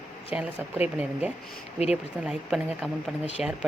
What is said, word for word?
சேனலை சப்ஸ்கிரைப் பண்ணிடுங்க. வீடியோ பிடிச்சா லைக் பண்ணுங்கள், கமெண்ட் பண்ணுங்கள், ஷேர் பண்ணுங்கள்.